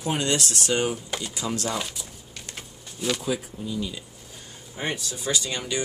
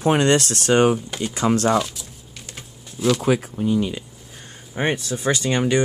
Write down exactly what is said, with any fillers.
point of this is so it comes out real quick when you need it. Alright, so first thing I'm doing